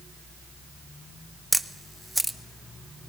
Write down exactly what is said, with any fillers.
(no speech)